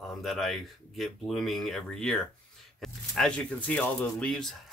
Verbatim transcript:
um, that I get blooming every year. As you can see, all the leaves